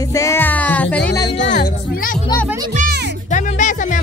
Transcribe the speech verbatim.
Sea. ¡Feliz Navidad! ¡Mira, tío, Felipe! Dame un beso, mi amor.